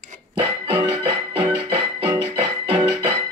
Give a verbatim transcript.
(no speech)